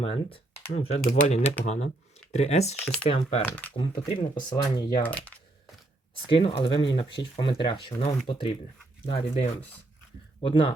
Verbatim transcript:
момент, ну, вже доволі непогано. три ес шість амперна. Кому потрібно, посилання я скину, але ви мені напишіть в коментарях, що воно вам потрібне. Далі дивимось. Одна